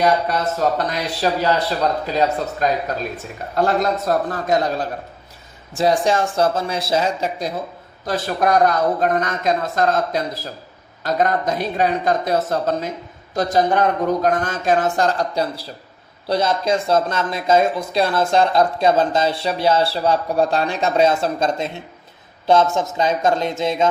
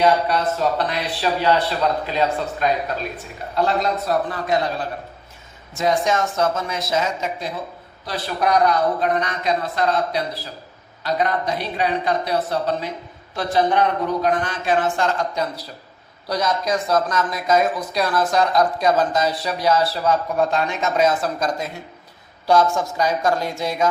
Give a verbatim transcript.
आपका स्वप्न है शुभ या शुभ अर्थ के लिए आप सब्सक्राइब कर लीजिएगा। अलग अलग स्वप्नों के अलग अलग अर्थ। जैसे आप स्वप्न में शहद देखते हो तो शुक्र राहु गणना के अनुसार अत्यंत शुभ। अगर आप दही ग्रहण करते हो स्वप्न में तो चंद्र और गुरु गणना के अनुसार अत्यंत शुभ। तो जो आपके स्वप्न आपने कहे उसके अनुसार अर्थ क्या बनता है, शुभ या अशुभ, आपको बताने का प्रयास हम करते हैं, तो आप सब्सक्राइब कर लीजिएगा।